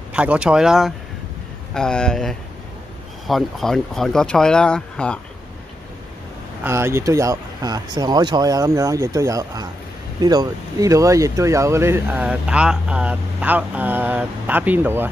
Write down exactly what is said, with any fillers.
泰國菜啦，誒韓韓韓國菜啦嚇，啊亦都有嚇，上海菜啊咁樣亦都有啊。呢度呢度咧亦都有嗰啲誒打誒打誒打邊爐啊。